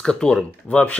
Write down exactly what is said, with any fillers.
с которым вообще